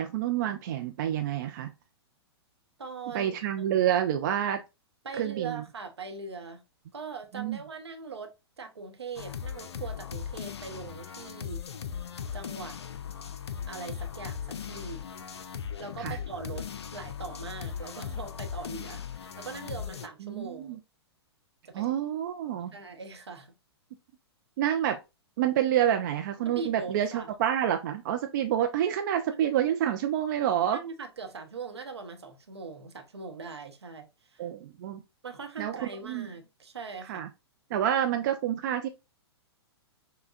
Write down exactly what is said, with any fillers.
คุณนุ่นวางแผนไปยังไงอะคะตอนไปทางเรือหรือว่าไปเรือเครื่องบินค่ะไปเรือก็อืมจำได้ว่านั่งรถจากกรุงเทพนั่งรถทัวร์จากกรุงเทพไปลงที่จังหวัดอะไรสักอย่างสักที่แล้วก็ไปต่อค่ะรถหลายต่อมากแล้วก็ไปต่อเรือแล้วก็นั่งเรือประมาณสามอืชั่วโมงมจะไปอ๋อถึงใช่ค่ะนั่งแบบมันเป็นเรือแบบไหนอะคะคุณนุ่นสปีดแบบเรือชาโบ๊ทค่ะวบ้านเหรอคะอ๋อสปีดโบ๊ทเฮ้ยขนาดสปีดโบ๊ทยังสามชั่วโมงเลยเหรอใช่ค่ะเกือบสามชั่วโมงน่าจะประมาณสองชั่วโมงสามชั่วโมงได้ใช่โอ้โหมันค่อนข้างไกลแล้วคุณนุ่นมากใช่ค่ะ ค่ะแต่ว่ามันก็คุ้มค่าที่